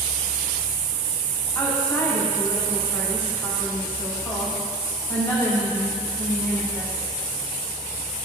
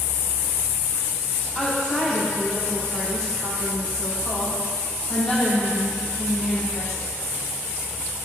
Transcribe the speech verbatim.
Outside of political parties, properly so called, another movement became manifest.